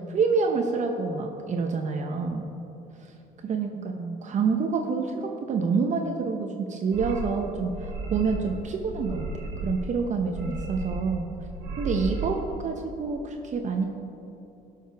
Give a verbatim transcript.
프리미엄을 쓰라고 막 이러잖아요. 그러니까 광고가 그래도 생각보다 너무 많이 들어오고 좀 질려서 좀 보면 좀 피곤한 것 같아요. 그런 피로감이 좀 있어서. 근데 이거 가지고 그렇게 많이